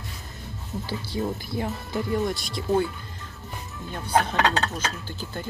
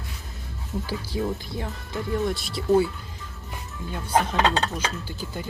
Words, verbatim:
Ось такі от є тарілочки. Ой, я взагалі обожнюю такі тарілочки.